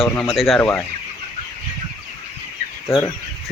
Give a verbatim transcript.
वातावरणामध्ये गारवा आहे. तर